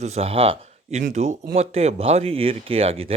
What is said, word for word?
ಸಹ ಇಂದು ಮತ್ತೆ ಭಾರಿ ಏರಿಕೆಯಾಗಿದೆ.